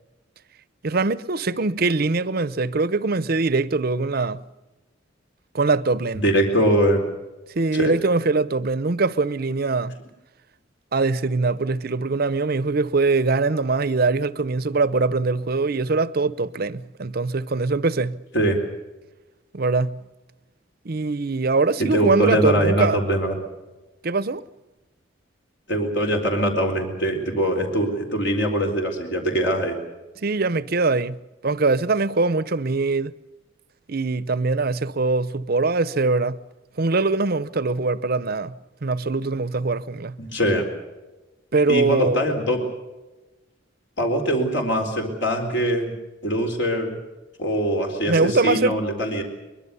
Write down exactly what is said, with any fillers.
Y realmente no sé con qué línea comencé. Creo que comencé directo luego con la, con la top lane. Directo, eh, Sí, sí. directo me fui a la top lane. Nunca fue mi línea A D C ni nada por el estilo, porque un amigo me dijo que juegue Garen nomás y Darius al comienzo para poder aprender el juego y eso era todo top lane. Entonces con eso empecé, Sí. ¿verdad? Y ahora Y sigo te jugando gustó ya la estar top. ahí en la top Nunca... lane, ¿verdad? ¿Qué pasó? Te gustó ya estar en la top lane. Te- tipo, es tu, es tu línea, por decirlo así. Ya te quedas ahí. Sí, ya me quedo ahí. Aunque a veces también juego mucho mid y también a veces juego support a veces, ¿verdad? Jungla es lo que no me gusta luego jugar para nada. En absoluto no me gusta jugar jungla. Sí. Pero Y cuando estás en top, ¿a vos te gusta más ser tanque, bruiser o así me gusta más asesino, ser, letalidad?